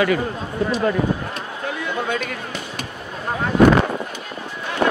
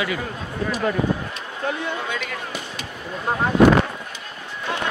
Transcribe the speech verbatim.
batting